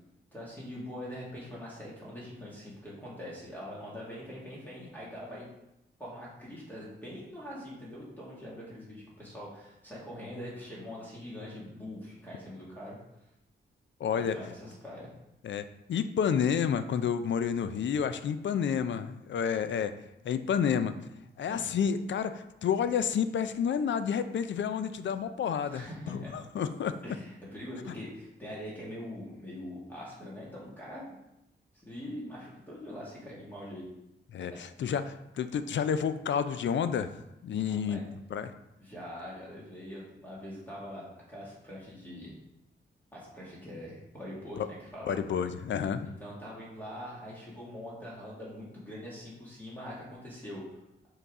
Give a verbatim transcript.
Então assim, de boa, de repente vai uma série de ondas gigantes, assim, porque acontece, a onda vem, vem, vem, vem, aí ela vai formar cristas bem no rasinho, entendeu? O tom de água, aqueles vídeos que o pessoal sai correndo, aí chega uma onda assim gigante, buf, cai em cima do cara. Olha, Então essas praias. é, Ipanema, quando eu morei no Rio, acho que Ipanema, é, é, é Ipanema. É assim, cara, tu olha assim, parece que não é nada, de repente vem onde te dá uma porrada. É perigoso porque tem areia que é meio, meio áspera, né? Então o cara se machuca todo de lá se cair de mau jeito. É, tu já, tu, tu- tu já levou caldo de onda Como em é? praia? Já, já levei. eu- Uma vez eu tava aquelas pranchas de. As pranchas que é bodyboard, né? Que Bo- fala. Bodyboard. Aham. Então eu tava indo lá, aí chegou uma onda, a onda muito grande assim por cima. Aí o que aconteceu?